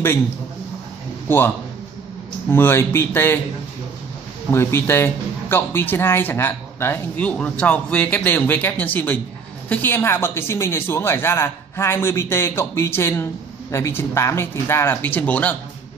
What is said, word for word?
bình của mười pi ti mười pi ti cộng pi trên hai chẳng hạn. Đấy, anh ví dụ cho V kép D bằng V kép nhân sin bình. Thế khi em hạ bậc cái sin bình này xuống, hỏi ra là hai mươi pi ti cộng pi trên đây, pi trên tám đi thì ra là pi trên bốn không?